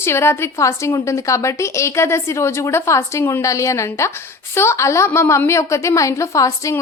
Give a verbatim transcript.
శివరాత్రికి ఫాస్టింగ్ ఉంటుంది కాబట్టి ఏకాదశి రోజు కూడా ఫాస్టింగ్ ఉండాలి అని అంట. సో అలా మా మమ్మీ ఒక్కతే మా ఇంట్లో ఫాస్టింగ్